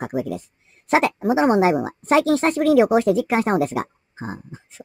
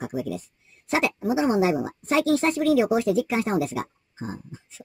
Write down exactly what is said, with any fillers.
書くべきです。さて、元の問題文は、最近久しぶりに旅行して実感したのですが、はあ、